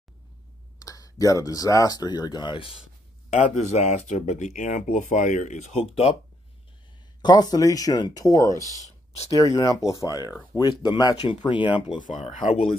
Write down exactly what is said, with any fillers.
Got a disaster here, guys. A disaster, but the amplifier is hooked up. Constellation Taurus stereo amplifier with the matching preamplifier. How will it